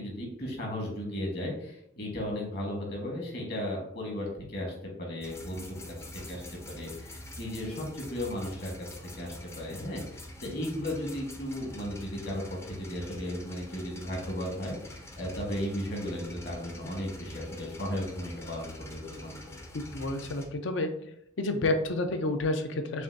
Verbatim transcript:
যদি একটু সাহস জুগিয়ে যায়, এইটা অনেক ভালো হতে পারে। সেইটা পরিবার থেকে আসতে পারে, বন্ধুর কাছ থেকে আসতে পারে, নিজের সবচেয়ে প্রিয় মানুষটার কাছ থেকে আসতে পারে, হ্যাঁ? তো এইগুলা যদি একটু মানে যদি কারো পক্ষে যদি আসলে মানে কেউ যদি ভাগ্যবান হয়, আ তবে এই বিষয়গুলো কিন্তু তার জন্য অনেক বেশি আসলে সহায়ক ভূমিকা পালন করবে বলে মনে করি। ঠিক বলেছেন আপনি। তবে এই যে ব্যর্থতা থেকে উঠে আসার ক্ষেত্রে আস